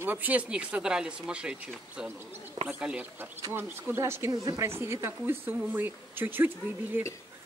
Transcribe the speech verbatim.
Вообще с них содрали сумасшедшую цену на коллектор. Вон, с Кудашкиных запросили такую сумму, мы чуть-чуть выбили.